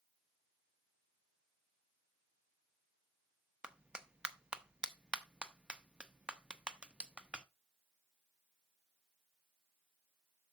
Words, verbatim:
(no speech)